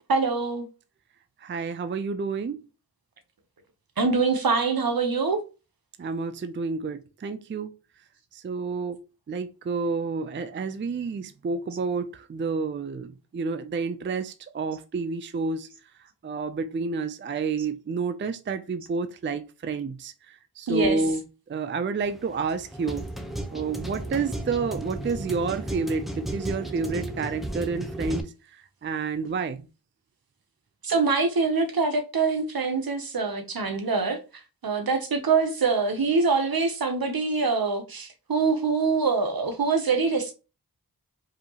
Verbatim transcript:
Hello, Hi, how are you doing? I'm doing fine. How are you? I'm also doing good. Thank you. So, like, uh, a- as we spoke about the, you know, the interest of T V shows uh, between us, I noticed that we both like Friends. Yes. So, uh, I would like to ask you, uh, what is the, what is your favorite? Which is your favorite character in Friends, and why? So my favorite character in Friends is uh, Chandler. Uh, that's because uh, he is always somebody uh, who who uh, who was very